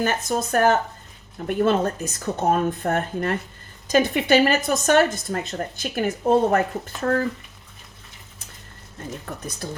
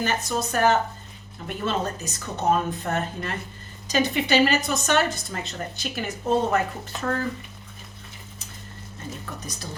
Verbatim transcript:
that sauce out, but you want to let this cook on for, you know, ten to fifteen minutes or so, just to make sure that chicken is all the way cooked through. And you've got this delicious